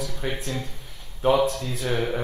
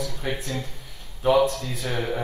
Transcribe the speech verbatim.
ausgeprägt sind, dort diese